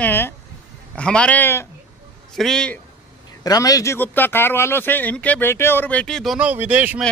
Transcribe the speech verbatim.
हमारे श्री रमेश जी गुप्ता कार वालों से, इनके बेटे और बेटी दोनों विदेश में